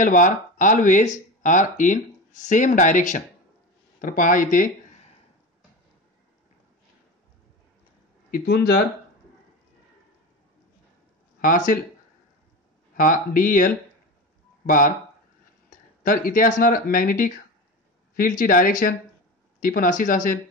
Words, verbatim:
Bar always are in same direction. तर पहा इथे इथून जर हा असेल हा डी एल बार तर इथे असणार मॅग्नेटिक फील्डची डायरेक्शन ती पण अशीच असेल.